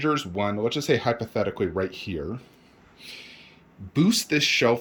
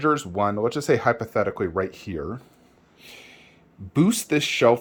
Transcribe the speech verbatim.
measures one, let's just say hypothetically right here, boost this shelf